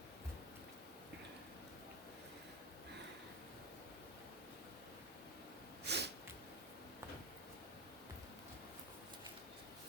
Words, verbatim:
(no speech)